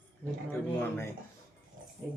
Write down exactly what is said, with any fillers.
Good morning. Good morning.